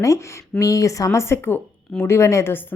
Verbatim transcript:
మీ సమస్యకు ముడివనేది వస్తుంది.